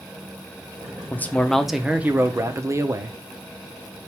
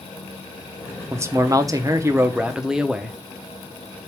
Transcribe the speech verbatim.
Once more mounting her, he rode rapidly away.